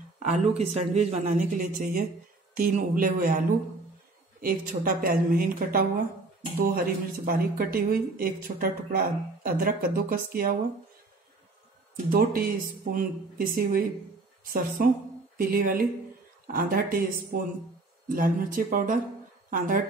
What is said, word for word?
आलू की सैंडविच बनाने के लिए चाहिए तीन उबले हुए आलू, एक छोटा प्याज महीन कटा हुआ, दो हरी मिर्च बारीक कटी हुई, एक छोटा टुकड़ा अदरक कद्दूकस किया हुआ, दो टीस्पून पिसी हुई सरसों पीली वाली, आधा टी स्पून लाल मिर्ची पाउडर, आधा